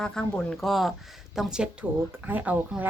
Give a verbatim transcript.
ข้างบนก็ต้องเช็ดถูให้เอาข้างล่าง